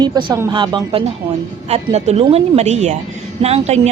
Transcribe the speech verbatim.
Lumipas ang mahabang panahon at natulungan ni Maria na ang kanyang